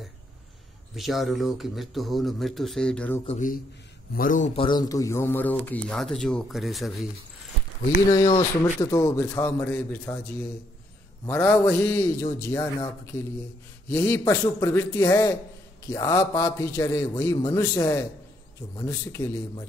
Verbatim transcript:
विचार लो कि मृत्यु हो न मृत्यु से डरो कभी, मरो परंतु यो मरो कि याद जो करे सभी। हुई न यो सुमृत तो वृथा मरे वृथा जिए, मरा वही जो जिया न आपके लिए। यही पशु प्रवृत्ति है कि आप आप ही चरे, वही मनुष्य है जो मनुष्य के लिए मरे।